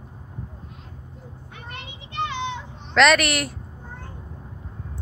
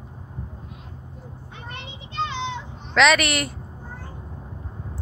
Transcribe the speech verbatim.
I'm ready to go. Ready.